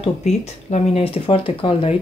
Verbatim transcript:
topit. La mine este foarte cald aici.